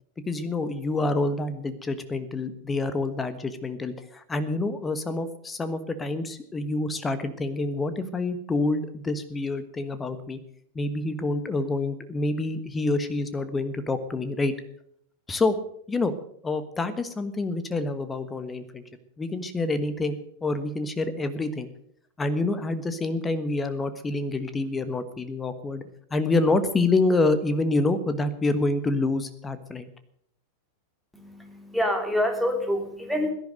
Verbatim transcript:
because you know you are all that the judgmental, they are all that judgmental. And you know uh, some of some of the times you started thinking, what if I told this weird thing about me? Maybe he don't uh, going to, maybe he or she is not going to talk to me, right? So, you know, uh, that is something which I love about online friendship. We can share anything or we can share everything. And, you know, at the same time, we are not feeling guilty, we are not feeling awkward, and we are not feeling uh, even, you know, that we are going to lose that friend. Yeah, you are so true. Even